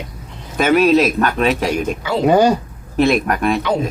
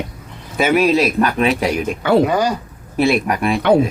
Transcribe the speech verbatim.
แต่มีเลขมักในใจอยู่ดิเอ้ามีเลขมักในใจ